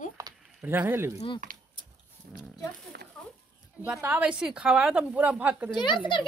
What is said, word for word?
बढ़िया है ले बताओ ऐसे खवाओ तो पूरा भाग कर